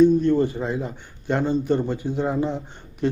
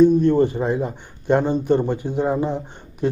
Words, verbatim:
तीन दिवस राहिला. त्यानंतर मच्छिंद्रांना